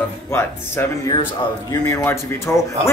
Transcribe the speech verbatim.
What, seven years of Yumi and Y T V Toe?